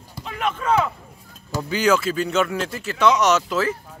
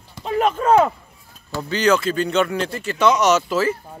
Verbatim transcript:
Kalakra. Mabiya kibin garnet kita atoy.